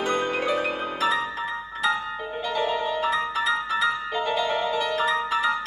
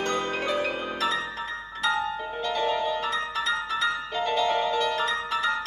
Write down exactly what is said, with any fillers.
(no speech)